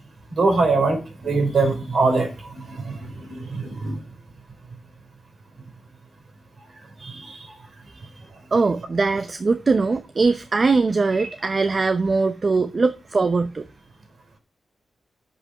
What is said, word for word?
though I haven't read them all yet. Oh, that's good to know. If I enjoy it, I'll have more to look forward to.